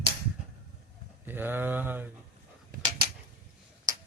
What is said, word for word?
Yan.